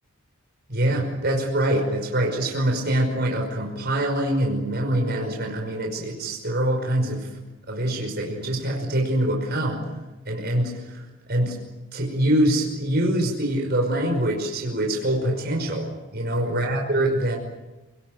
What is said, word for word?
Yeah, that's right, that's right. Just from a standpoint of compiling and memory management, I mean, it's it's there are all kinds of of issues that you just have to take into account and and and to use use the the language to its full potential, you know, rather than